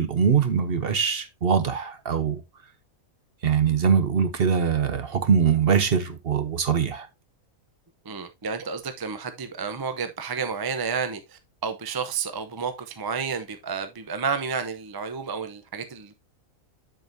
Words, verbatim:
الأمور ما بيبقاش واضح أو يعني زي ما بيقولوا كده حُكم مباشر و وصريح. إمم، يعني أنت قصدك لمّا حد يبقى معجب بحاجة معيّنة يعني أو بشخص أو بموقف معيّن بيبقى بيبقى مَعمي عن العيوب أو الحاجات ال